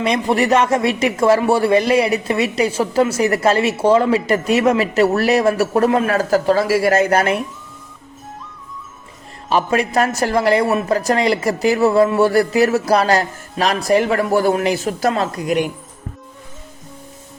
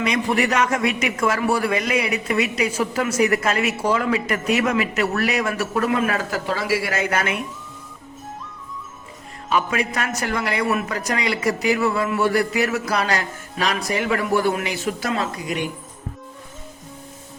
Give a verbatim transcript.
புதிதாக வீட்டிற்கு வரும்போது வெள்ளை அடித்து வீட்டை சுத்தம் செய்து கழுவி கோலமிட்டு தீபமிட்டு உள்ளே வந்து குடும்பம் நடத்த தொடங்குகிறாய் தானே? அப்படித்தான் செல்வங்களே, உன் பிரச்சனைகளுக்கு தீர்வு வரும்போது, தீர்வு காண நான் செயல்படும் போது உன்னை சுத்தமாக்குகிறேன்.